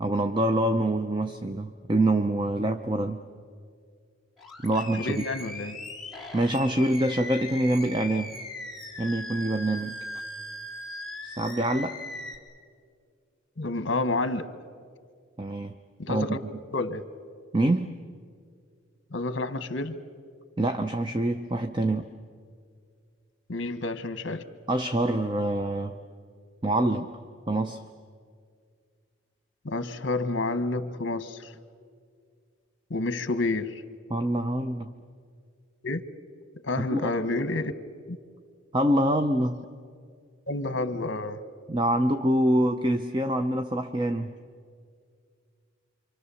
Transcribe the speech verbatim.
ابو نضاره اللي هو ابن الممثل ده، ابنه م- لاعب كوره ده، اللي هو احمد مغني شوبير. يعني ولا ايه؟ ماشي، احمد شوبير ده شغال ايه تاني جنب الاعلام؟ يعمل يكون لي برنامج ساعات بيعلق. أم- اه معلق. تمام. انت هو قصدك على أحمد شوبير ولا ايه؟ مين؟ قصدك على احمد شوبير؟ لا مش احمد شوبير، واحد تاني بقى. مين بقى عشان مش عارف. اشهر آه، معلق في مصر. اشهر معلق في مصر ومش شوبير. هلا هلا. ايه؟ أهل... آه بيقول ايه؟ هلا هلا. الله الله. لو عندكم كريستيانو عندنا صلاح يانو.